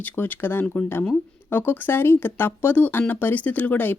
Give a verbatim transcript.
ఇచ్చుకోవచ్చు కదా అనుకుంటాము. ఒక్కొక్కసారి ఇంకా తప్పదు అన్న పరిస్థితులు కూడా